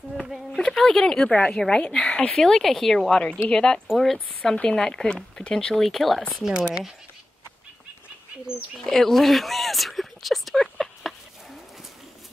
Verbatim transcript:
Moving. We could probably get an Uber out here, right? I feel like I hear water. Do you hear that? Or it's something that could potentially kill us. No way. It is water. It literally is where we just were.